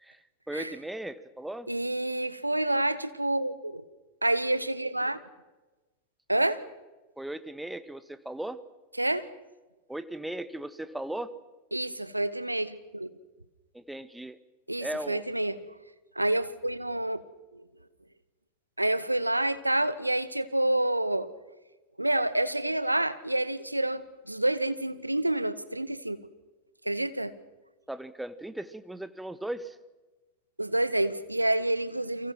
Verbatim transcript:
Foi oito e meia que você falou? Foi oito e meia que você falou? Oito e meia que você falou? Entendi. É Isso, foi oito o. e meia. Aí eu fui no. Aí eu fui lá e tal, e aí, tipo. Meu, eu cheguei lá e ele tirou dos dois dentes em trinta minutos, trinta e cinco. Acredita? Você tá brincando? trinta e cinco minutos ele tirou os dois? Os dois dentes. E aí ele, inclusive,